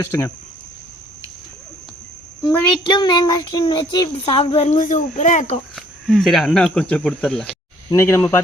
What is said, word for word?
டேஸ்ட்டுங்க. உங்கள் வீட்டிலும் மேங்காய் ஸ்ட்ரிங் வச்சு இப்படி சாப்பிடுவாருங்க, சூப்பராக இருக்கும். சரி அண்ணா கொஞ்சம் கொடுத்துடலாம். இன்னைக்கு நம்ம